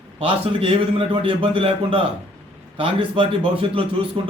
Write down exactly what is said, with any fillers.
పాస్టర్లకు ఏ విధమైనటువంటి ఇబ్బంది లేకుండా కాంగ్రెస్ పార్టీ భవిష్యత్తులో చూసుకుంటూ